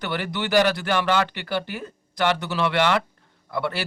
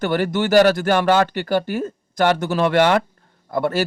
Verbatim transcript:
লিখতে পারি দুই দ্বারা যদি আমরা আট কে কাটি চার দুগুণ হবে আট, আবার এই